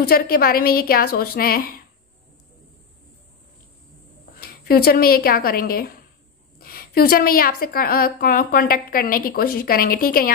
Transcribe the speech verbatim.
Future के बारे में ये क्या सोच रहे हैं, फ्यूचर में ये क्या करेंगे, फ्यूचर में ये आपसे कांटेक्ट करने की कोशिश करेंगे, ठीक है।